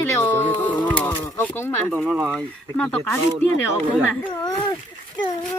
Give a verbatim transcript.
liệu ô cũng mà nó tao cá đi tiếc liệu ô cũng mà